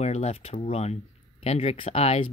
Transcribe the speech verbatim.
Where left to run. Kendrick's eyes